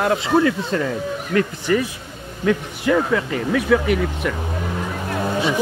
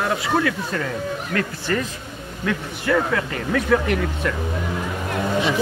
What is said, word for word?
عرف شكون اللي فسرها؟ ما يفسرش ما يفسرش الفقيه، مش الفقيه اللي فسرها.